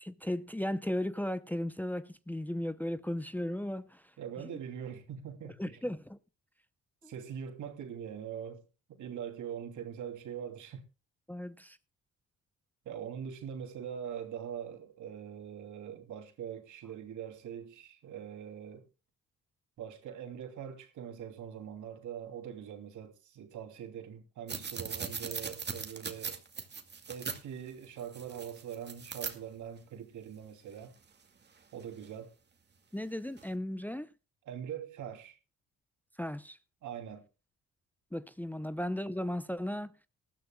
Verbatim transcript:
Te- te- te- yani teorik olarak, terimsel olarak hiç bilgim yok. Öyle konuşuyorum ama Ya ben de bilmiyorum. Sesi yırtmak dedim yani. O, illa ki onun terimsel bir şey vardır. vardır. Ya onun dışında mesela daha e, başka kişilere gidersek e, başka Emre Fer çıktı mesela son zamanlarda. O da güzel mesela, size tavsiye ederim. Hem slow hem de e, böyle eski şarkılar havası var. Hem şarkılarında hem kliplerinde mesela. O da güzel. Ne dedin? Emre Emre Fer. Fer. Aynen. Bakayım ona. Ben de o zaman sana